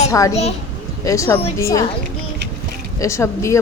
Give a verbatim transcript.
শাড়ি এসব দিয়ে এসব দিয়ে